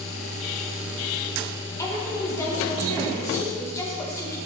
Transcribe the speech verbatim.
Everything was done to return. She was just what suited